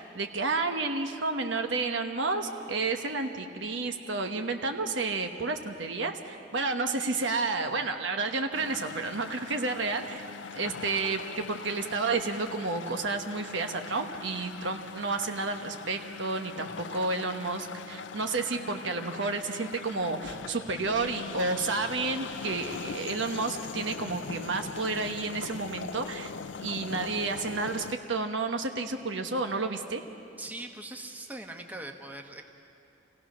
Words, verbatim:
de que, ay, el hijo menor de Elon Musk es el anticristo, y inventándose puras tonterías. Bueno, no sé si sea, bueno, la verdad yo no creo en eso, pero no creo que sea real. Este, que porque le estaba diciendo como cosas muy feas a Trump y Trump no hace nada al respecto, ni tampoco Elon Musk. No sé si porque a lo mejor él se siente como superior y, o saben que Elon Musk tiene como que más poder ahí en ese momento y nadie hace nada al respecto. ¿No, no se te hizo curioso o no lo viste? Sí, pues es esta dinámica de poder